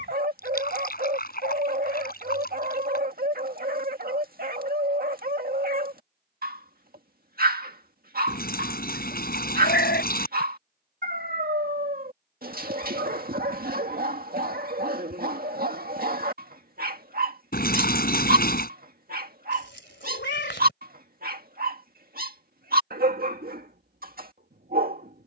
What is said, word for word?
(no speech)